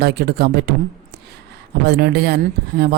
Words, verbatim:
ഉണ്ടാക്കിയെടുക്കാൻ പറ്റും. അപ്പോൾ അതിനുവേണ്ടി ഞാൻ